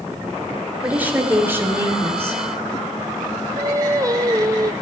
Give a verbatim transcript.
Feliz Natal sa Marcos.